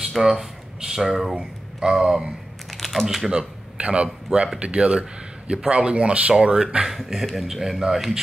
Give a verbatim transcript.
stuff. So um, I'm just gonna kind of wrap it together. You probably want to solder it and, and uh, heat